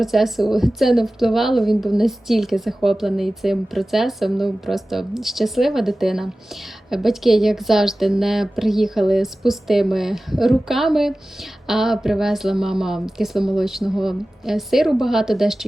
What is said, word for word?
процесу це не впливало, він був настільки захоплений цим процесом, ну просто щаслива дитина. Батьки, як завжди, не приїхали з пустими руками, а привезла мама кисломолочного сиру багато, дещо